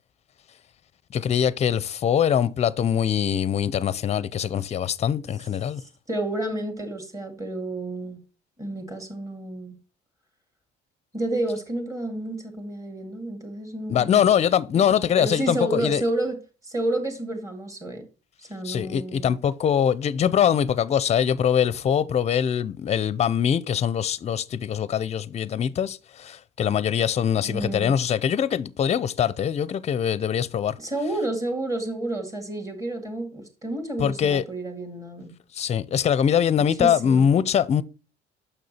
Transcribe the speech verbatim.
Yo creía que el pho era un plato muy, muy internacional y que se conocía bastante en general. Seguramente lo sea, pero en mi caso no. Ya te digo, es que no he probado mucha comida de Vietnam, entonces Va, no. no, no, yo tam- no, no te Pero creas, ¿eh? Yo sí, tampoco. Y seguro, de, seguro, seguro que es súper famoso, ¿eh? O sea, sí, y, y no. tampoco. Yo, yo he probado muy poca cosa, ¿eh? Yo probé el pho, probé el, el banh mi, que son los, los típicos bocadillos vietnamitas, que la mayoría son así vegetarianos. O mm, sea, que yo creo que podría gustarte, ¿eh? Yo creo que eh, deberías probar. Seguro, seguro, seguro. O sea, sí, yo quiero, tengo, tengo mucha curiosidad por Porque, ir a Vietnam. sí, es que la comida Sí, vietnamita, sí. mucha.